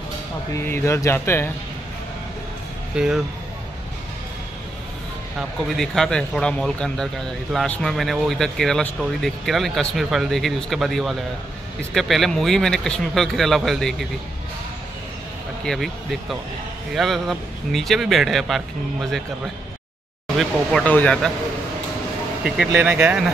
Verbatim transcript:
अभी इधर जाते हैं, फिर आपको भी दिखाते हैं थोड़ा मॉल के अंदर का। लास्ट में मैंने वो इधर केरला स्टोरी देखी, केरला नहीं कश्मीर फाइल देखी थी, उसके बाद ये वाला है। इसके पहले मूवी मैंने कश्मीर फाइल केरला फाइल देखी थी। बाकी अभी देखता हूँ यार, सब नीचे भी बैठे हैं पार्किंग, मज़े कर रहे हैं। अभी पोपट हो जाता, टिकट लेने गया है ना,